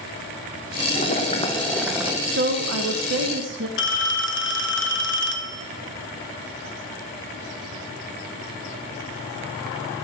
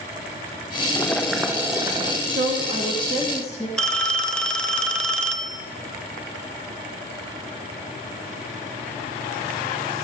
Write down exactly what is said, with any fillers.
So I would say is yes.